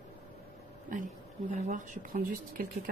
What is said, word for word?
Allez, on va voir, je vais prendre juste quelques cartes.